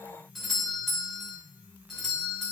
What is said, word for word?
(no speech)